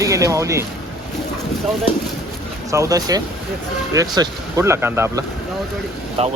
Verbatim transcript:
गेले माऊली चौदाशे एकसष्ट. कुठला कांदा आपला?